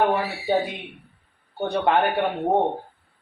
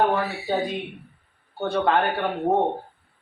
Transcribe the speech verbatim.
इत्यादि को जो कार्यक्रम हो